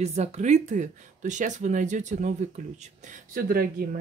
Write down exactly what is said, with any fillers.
закрыты, то сейчас вы найдете новый ключ. Все, дорогие мои.